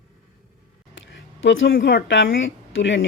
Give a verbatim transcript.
প্রথম ঘরটা আমি তুলে নিই।